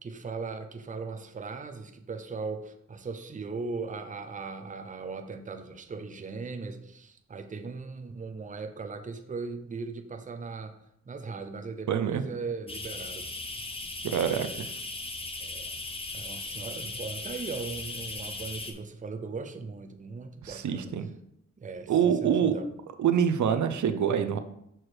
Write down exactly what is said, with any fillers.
que fala, que fala umas frases que o pessoal associou a- a- a- ao atentado das Torres Gêmeas. Aí teve um- um, uma época lá que eles proibiram de passar na, nas rádios, mas aí Foi depois mesmo? é, liberaram. Caraca. É uma senhora, bom, tá aí, ó, um- uma banda que você falou que eu gosto muito, muito bacana. System. É, System of a O, Down. o, o Nirvana chegou aí no.